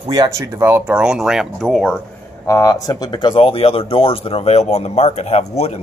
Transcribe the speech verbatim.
We actually developed our own ramp door uh, simply because all the other doors that are available on the market have wood in